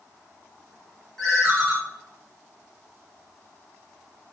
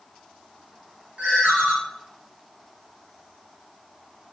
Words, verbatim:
(no speech)